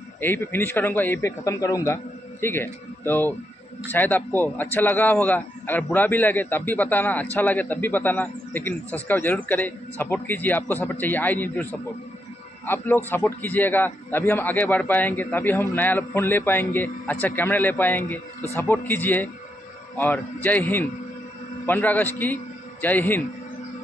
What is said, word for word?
यहीं पे फिनिश करूँगा, यहीं पे ख़त्म करूँगा, ठीक है। तो शायद आपको अच्छा लगा होगा, अगर बुरा भी लगे तब भी बताना, अच्छा लगे तब भी बताना, लेकिन सब्सक्राइब जरूर करें, सपोर्ट कीजिए। आपको सपोर्ट चाहिए, आई नीड योर सपोर्ट। आप लोग सपोर्ट कीजिएगा तभी हम आगे बढ़ पाएंगे, तभी हम नया फ़ोन ले पाएंगे, अच्छा कैमरा ले पाएंगे। तो सपोर्ट कीजिए और जय हिंद। पंद्रह अगस्त की जय हिंद।